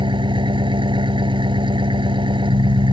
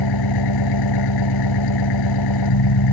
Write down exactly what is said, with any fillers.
(no speech)